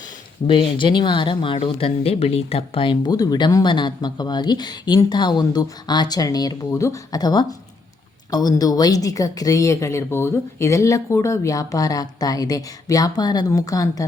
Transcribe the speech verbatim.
ಬೆ ಜನಿವಾರ ಮಾಡೋ ದಂಧೆ ಬಿಳಿ ತಪ್ಪ ಎಂಬುದು ವಿಡಂಬನಾತ್ಮಕವಾಗಿ ಇಂತಹ ಒಂದು ಆಚರಣೆ ಇರ್ಬೋದು ಅಥವಾ ಒಂದು ವೈದಿಕ ಕ್ರಿಯೆಗಳಿರ್ಬೋದು, ಇದೆಲ್ಲ ಕೂಡ ವ್ಯಾಪಾರ ಆಗ್ತಾ ಇದೆ. ವ್ಯಾಪಾರದ ಮುಖಾಂತರ